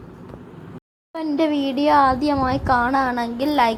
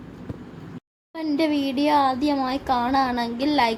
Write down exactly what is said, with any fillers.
എൻ്റെ വീഡിയോ ആദ്യമായി കാണുകയാണെങ്കിൽ ലൈക്ക്